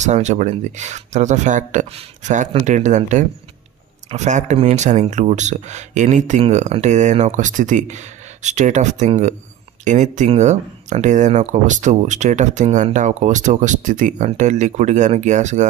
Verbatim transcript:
ప్రస్తావించబడింది. తర్వాత fact fact అంటే ఏంటిదంటే fact means and includes anything అంటే ఏదైనా ఒక స్థితి, స్టేట్ ఆఫ్ థింగ్. ఎనీథింగ్ అంటే ఏదైనా ఒక వస్తువు, స్టేట్ ఆఫ్ థింగ్ అంటే ఒక వస్తువు ఒక స్థితి, అంటే లిక్విడ్ కానీ గ్యాస్ కానీ